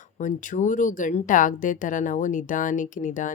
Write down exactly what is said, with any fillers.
ಒಂಚೂರು ಗಂಟು ಆಗದೆ ಥರ ನಾವು ನಿಧಾನಕ್ಕೆ ನಿಧಾನ